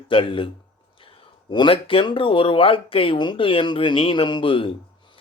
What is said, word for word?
தள்ளு. உனக்கென்று ஒரு வாழ்க்கை உண்டு என்று நீ நம்பு.